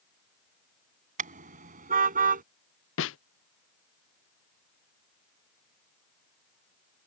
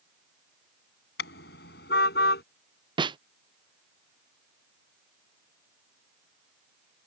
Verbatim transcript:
(no speech)